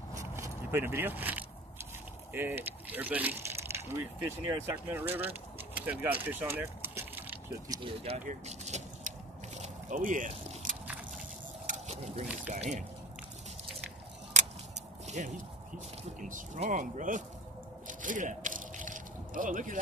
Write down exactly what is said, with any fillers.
You putting a video? Hey, everybody. We were fishing here at Sacramento River. So we got a fish on there. Show the people who got here. Oh, yeah. I'm going to bring this guy in. Yeah, he's, he's freaking strong, bro. Look at that. Oh, look at that.